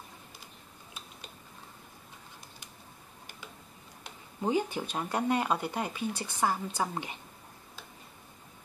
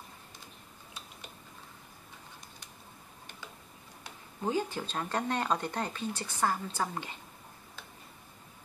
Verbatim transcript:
每一條橡筋呢，我哋都係編織三針嘅。